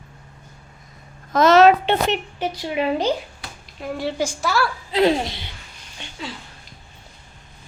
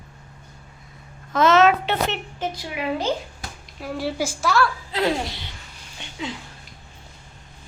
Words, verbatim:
Hot fit చూడండి, నేను చూపిస్తా.